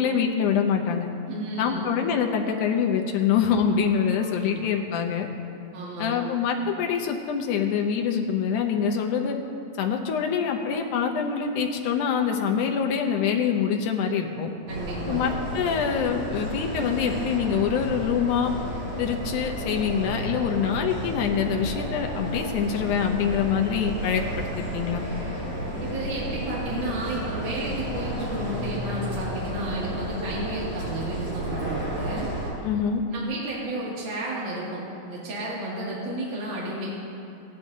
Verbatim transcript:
வீட்ல விட மாட்டாங்க. சாப்பிட்ட ம். உடனே அந்த தட்ட கழுவி வச்சிடணும் அப்படின்றத சொல்லிட்டே இருப்பாங்க. அ ஆமா. அப்ப மத்தபடி சுத்தம் செய்றது, வீடு சுத்தம் செய்றது நீங்க சொல்றது சமைச்ச உடனே அப்படியே பாத்திரங்களையும் தேய்ச்சுட்டோம்னா, அந்த சமையலோடயே அந்த வேலைய முடிச்ச மாரி இருக்கும். இப்ப கண்டிப்பா. மத்த வீட்ட வந்து எப்படி நீங்க ஒரு ஒரு ரூமா பிரிச்சு செய்வீங்களா? இல்ல ஒரு நாளைக்கு நான் இந்த இந்த விஷயத்த அப்படியே செஞ்சுருவேன் அப்படிங்கிற மாதிரி பழக்கப்படுத்திருக்கீங்களா? இது எப்படி பார்த்தீங்கன்னா, இப்போ வேலைக்கு போயிட்டு இருக்கும்போது என்னான்னு பார்த்தீங்கன்னா, எனக்கு வந்து டைமே இருக்காது வீடு சுத்தம் பண்றதுக்கு. ம்ஹ்ம். நம்ம வீட்ல எப்பயும் ஒரு சேர் ஒண்ணு இருக்கும். அந்த சேருக்கு வந்து அந்த துணிக்கெல்லாம் அடிமை.